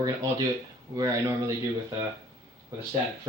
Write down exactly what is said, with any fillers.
We're gonna all do it where I normally do with a with a static frame.